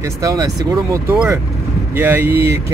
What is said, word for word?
Questão, né? Segura o motor e aí